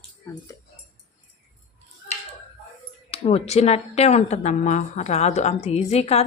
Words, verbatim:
అంతే. వచ్చినట్టే ఉంటుందమ్మా, రాదు, అంత ఈజీ కాదు.